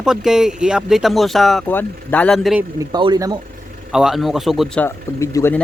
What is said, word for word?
pod kay i-update mo sa kuan dalan dire nigpauli na mo awaan mo kasugod sa pag video ganina.